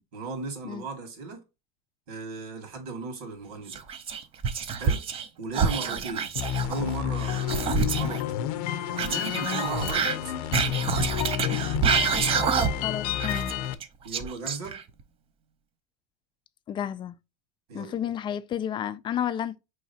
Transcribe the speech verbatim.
ونقعد نسأل إمم. لبعض أسئلة آآ لحد ما نوصل للمغني ده. حلو، ولقينا مرّتين، يعني أول مرّة أول مرّة يالّا جاهزة؟ جاهزة. يالّا. المفروض مين اللي هيبتدي بقى، أنا والّا أنت؟